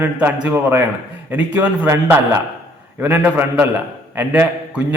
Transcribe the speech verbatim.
എടുത്ത് അൻസിബ പറയാണ്, എനിക്കിവൻ ഫ്രണ്ട് അല്ല, ഇവൻ എൻ്റെ ഫ്രണ്ട് അല്ല, എൻ്റെ കുഞ്ഞ